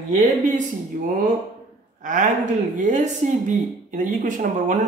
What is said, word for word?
A B C யும் angle A C B இந்த equation number one